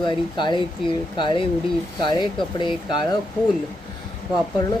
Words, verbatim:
वारी काळे तीळ, काळे उडीद, काळे कपडे, काळं फूल वापरणं